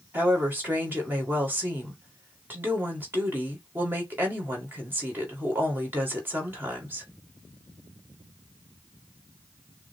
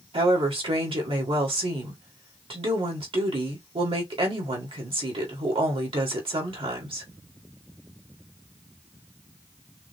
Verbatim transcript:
However strange it may well seem, to do one's duty will make anyone conceited who only does it sometimes.